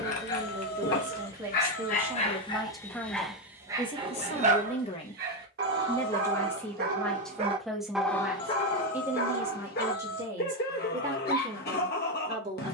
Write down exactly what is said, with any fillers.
the landing of the western cliffs threw a shadow of light behind her, as if the sun were lingering. Never do I see that light from the closing of the mouth, even in these my aged days, without thinking of the bubble of